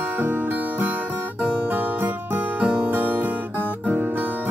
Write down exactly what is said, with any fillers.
(no speech)